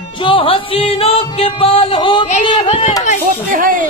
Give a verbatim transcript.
जो हसीनों के बाल होते हैं